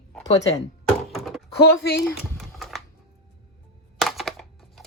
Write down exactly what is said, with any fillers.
put in. Coffee.